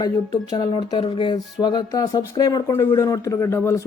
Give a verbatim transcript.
YouTube channel ನೋಡ್ತಾ ಇರೋರಿಗೆ ಸ್ವಾಗತ. ಸಬ್ಸ್ಕ್ರೈಬ್ ಮಾಡ್ಕೊಂಡು ವಿಡಿಯೋ ನೋಡ್ತಿರೋರಿಗೆ ಡಬಲ್